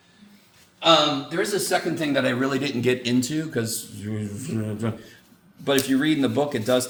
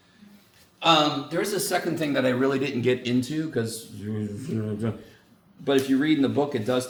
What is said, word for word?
Um, there's a second thing that I really didn't get into because, but if you read in the book, it does